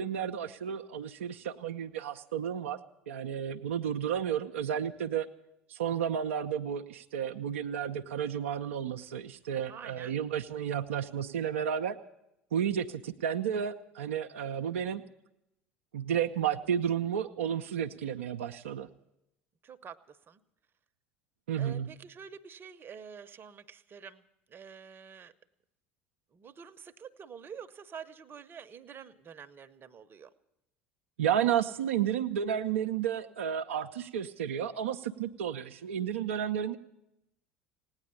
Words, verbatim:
Bugünlerde aşırı alışveriş yapma gibi bir hastalığım var. Yani bunu durduramıyorum. Özellikle de son zamanlarda bu işte bugünlerde Kara Cuma'nın olması, işte e, Aynen. yılbaşının yaklaşmasıyla beraber bu iyice tetiklendi ve hani e, bu benim direkt maddi durumumu olumsuz etkilemeye başladı. Çok haklısın. Hı Eee, hı. peki şöyle bir şey, eee, sormak isterim. Eee, bu durum sıklıkla mı oluyor yoksa sadece böyle indirim dönemlerinde mi oluyor? Yani, aslında indirim dönemlerinde, eee, artış gösteriyor ama sıklıkla oluyor. Şimdi indirim dönemlerinde